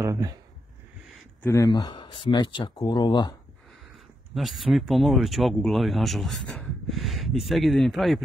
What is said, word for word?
gdje nema smeća, korova. Znaš što smo mi pomalo već oguglavi, nažalost. I Segedin pravi